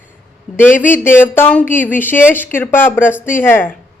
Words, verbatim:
देवी देवताओं की विशेष कृपा बरसती है।